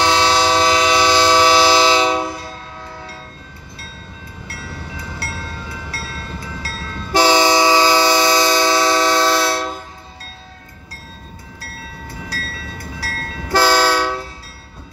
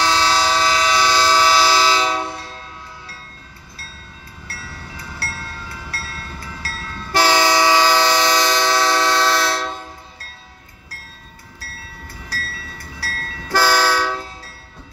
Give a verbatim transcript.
(no speech)